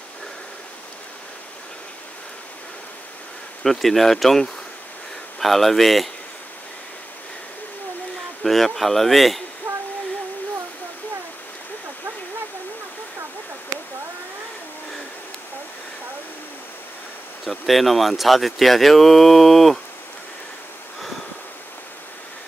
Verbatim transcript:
nó thì là trong phá là về bây giờ phá là về cho tên nó mà xa thì tiệt theo